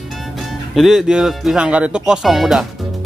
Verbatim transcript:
Jadi di, di sangkar itu kosong udah.